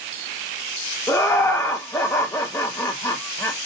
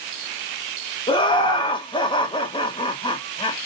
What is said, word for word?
(no speech)